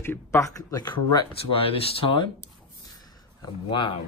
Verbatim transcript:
It back the correct way this time, and wow,